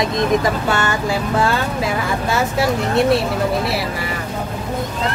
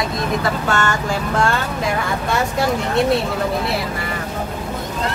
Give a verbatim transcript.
Lagi di tempat Lembang, daerah atas kan dingin nih, minum ini enak.